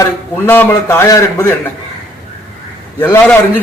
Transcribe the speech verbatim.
உண்ணாமலை தாயார் என்பது என்ன எல்லாரும் அறிஞ்சு